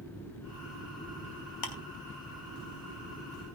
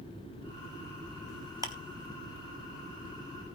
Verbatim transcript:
(no speech)